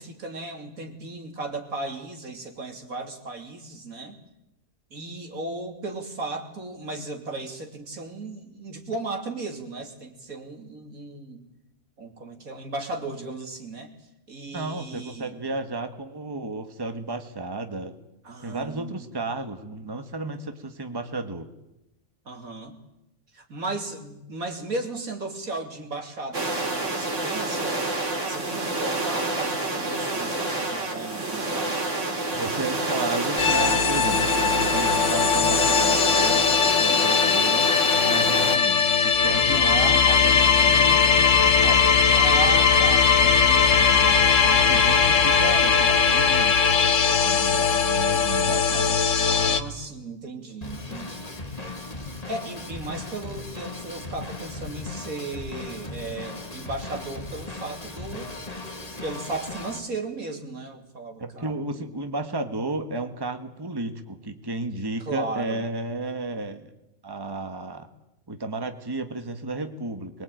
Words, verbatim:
fica, né, um tempinho em cada país, aí você conhece vários países, né? E, ou pelo fato, mas para isso você tem que ser um, um diplomata mesmo, né? Você tem que ser um, um, um, um como é que é, um embaixador, digamos assim, né? E... Não, você consegue viajar como oficial de embaixada, ah. tem vários outros cargos, não necessariamente você precisa ser embaixador. Aham. Mas, mas mesmo sendo oficial de embaixada, você embaixador pelo fato do pelo fato financeiro mesmo, né? Eu falava, é porque o, o embaixador é um cargo político que quem indica claro. é a, o Itamaraty, a presidência da República.